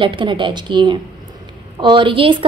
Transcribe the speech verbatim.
लटकन अटैच किए हैं। और ये इसका